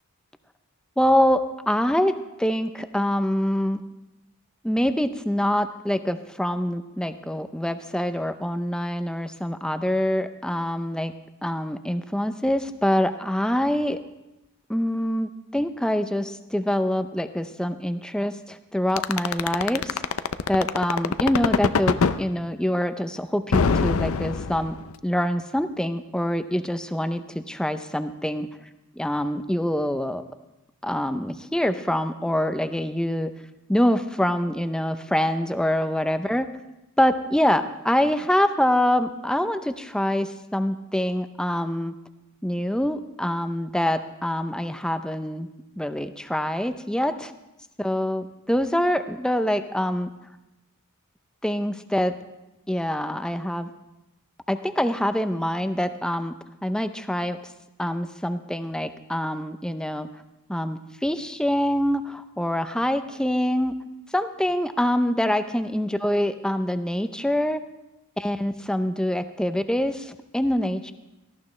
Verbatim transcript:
Well, I think um, maybe it's not like a from like a website or online or some other um, like um, influences, but I um, think I just developed like a, some interest throughout my lives that um, you know that the you know you're just hoping to like uh, some learn something or you just wanted to try something um, you um, hear from or like uh, you know from you know friends or whatever. But yeah, I have um, I want to try something um, new um, that um, I haven't really tried yet. So those are the like um, things that yeah I have. I think I have in mind that um, I might try um, something like um, you know um, fishing or hiking, something um, that I can enjoy um, the nature and some do activities in the nature.